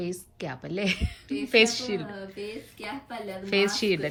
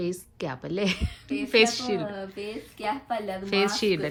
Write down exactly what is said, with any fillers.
Face cap അല്ലേ? Face shield face shield